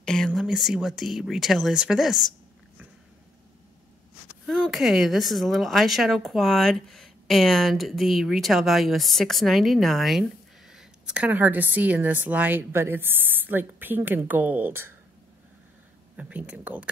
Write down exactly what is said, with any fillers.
And let me see what the retail is for this. Okay, this is a little eyeshadow quad, and the retail value is six ninety-nine. It's kind of hard to see in this light, but it's like pink and gold. A pink and gold